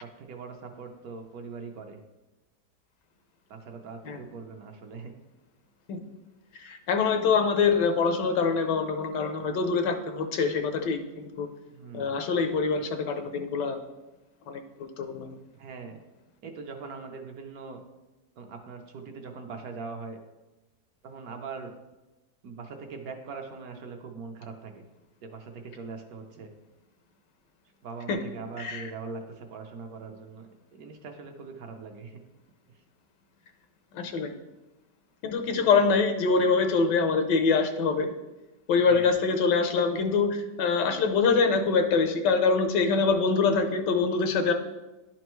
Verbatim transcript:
সব থেকে বড় সাপোর্ট তো পরিবারই করে, তাছাড়া তো আর কেউ করবে না আসলে। এখন হয়তো আমাদের পড়াশোনার কারণে বা অন্য কোনো কারণে হয়তো দূরে থাকতে হচ্ছে, সে কথা ঠিক, কিন্তু হুম। আসলেই পরিবারের সাথে কাটানো দিনগুলা অনেক গুরুত্বপূর্ণ। হ্যাঁ, এই তো যখন আমাদের বিভিন্ন উম, আপনার ছুটিতে যখন বাসায় যাওয়া হয়, তখন আবার বাসা থেকে ব্যাক করার সময় আসলে খুব মন খারাপ থাকে যে বাসা থেকে চলে আসতে হচ্ছে, বাবা মা থেকে আবার দূরে যাওয়ার লাগতেছে পড়াশোনা করার জন্য। এই জিনিসটা আসলে খুবই খারাপ লাগে। আসলে কিন্তু কিছু করার নাই, জীবন এভাবে চলবে, আমাদেরকে এগিয়ে আসতে হবে। পরিবারের হুম। কাছ থেকে চলে আসলাম, কিন্তু আহ, আসলে বোঝা যায় না খুব একটা বেশি, কার কারণ হচ্ছে এখানে আবার বন্ধুরা থাকে, তো বন্ধুদের সাথে